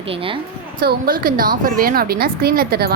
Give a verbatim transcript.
இருக்கீங்க. ஸோ உங்களுக்கு இந்த ஆஃபர் வேணும் அப்படின்னா ஸ்க்ரீனில் தர